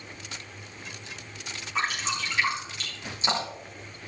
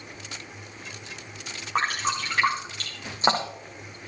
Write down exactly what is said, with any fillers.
(no speech)